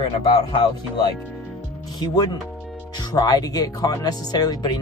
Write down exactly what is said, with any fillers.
and about how he like he wouldn't try to get caught necessarily, but he